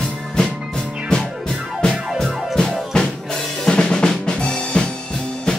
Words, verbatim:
(no speech)